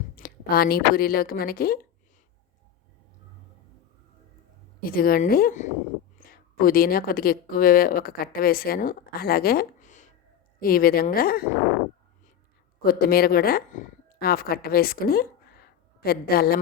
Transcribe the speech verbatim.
పానీపూరిలోకి మనకి ఇదిగోండి పుదీనా కొద్దిగా ఎక్కువ ఒక కట్ట వేసాను. అలాగే ఈ విధంగా కొత్తిమీర కూడా హాఫ్ కట్ట వేసుకుని పెద్ద అల్లం